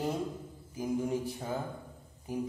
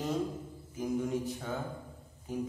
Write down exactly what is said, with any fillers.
तीन तीन दूनी छः, तीन